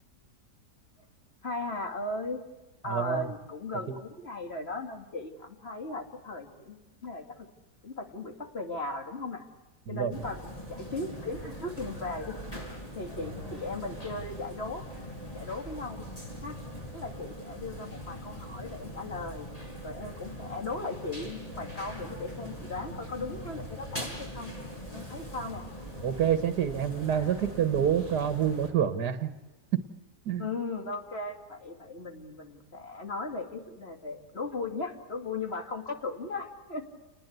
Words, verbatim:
Hai Hà ơi, ờ, Alo, cũng anh gần cuối Trung. ngày rồi đó nên chị cảm thấy là cái thời điểm này chắc là chúng ta chuẩn bị sắp về nhà rồi đúng không ạ? Cho Đúng nên chúng rồi. ta giải trí một tí trước khi mình về đi. Thì chị chị em mình chơi giải đố, giải đố với nhau ha. Tức là chị sẽ đưa ra một vài câu hỏi để trả lời, rồi em cũng sẽ đố lại chị vài câu để để xem chị đoán coi có đúng với lại cái đáp án hay không. Em thấy sao nè? Ok, thế thì em cũng đang rất thích cân đố cho vui có thưởng này. Ừm, ok, vậy vậy mình mình sẽ nói về cái chủ đề về đố vui nhé, đố vui nhưng mà không có thưởng nhé.